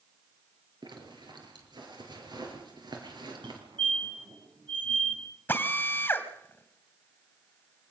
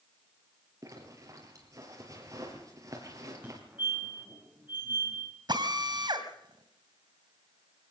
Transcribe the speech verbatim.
(no speech)